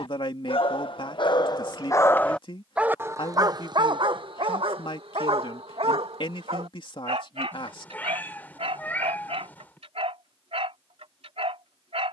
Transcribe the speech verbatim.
that I may go back to the Sleeping Beauty, I will give you half my kingdom and anything besides you ask.